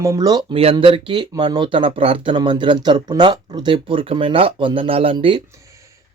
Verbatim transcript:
క్రమంలో మీ అందరికీ మా నూతన ప్రార్థన మందిరం తరపున హృదయపూర్వకమైన వందనాలండి.